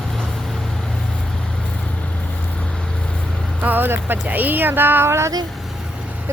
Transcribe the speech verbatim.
ਆਹ ਉਹਦਾ ਭੱਜਾ ਹੀ ਜਾਂਦਾ ਵਾਲਾ ਤੇ